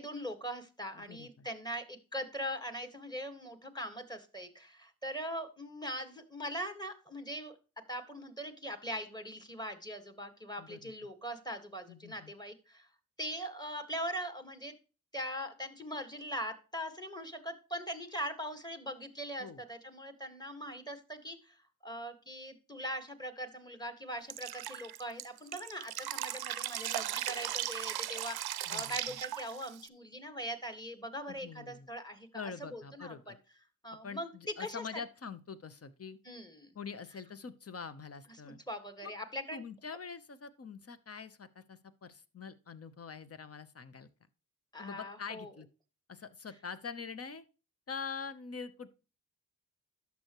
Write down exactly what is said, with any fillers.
दोन लोकं असतात आणि बरोबर. त्यांना एकत्र आणायचं म्हणजे मोठं कामच असतं एक. तर अ, माझं मला ना म्हणजे आता आपण म्हणतो ना, की आपले आई-वडील किंवा आजी-आजोबा किंवा आपले जे बरोबर. लोकं असतात हं, आजूबाजूचे हं, हं. नातेवाईक, ते अ, आपल्यावर अ, म्हणजे त्या त्यांची मर्जी लादतात असं नाही म्हणू शकत, पण त्यांनी चार पावसाळे बघितलेले हो. असतात. त्याच्यामुळे त्यांना माहीत असतं, की अ, की तुला अशा प्रकारचा मुलगा किंवा अशा प्रकारचे लोकं आहेत. आपण बघा ना, आता समाजामध्ये माझे लग्न करायचं वेळ येते तेव्हा अ, काय बरोबर. बोलतात, की "अहो, आमची मुलगी ना वयात आली आहे. बघा बरं एखादं हो. स्थळ आहे का?" स्थळ असं बघा, बोलतो ना बरोबर. आपण. अ, आपण मग ज ते अ, कशासाठी समाजात सांगतो तसं, की हं. कोणी असेल तर सुचवा आम्हाला स्थळ. सुचवा मग वगैरे आपल्याकडे तुमच्या वेळेस असा तुमचा काय स्वतःचा असा पर्सनल अनुभव आहे जरा मला सांगाल का? की बाबा आ, काय हो. घेतलंत? असा स्वतःचा निर्णय का निरकुट